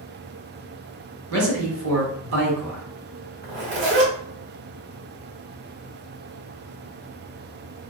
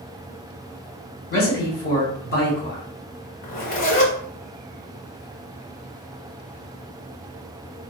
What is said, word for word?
Recipe for baikwa.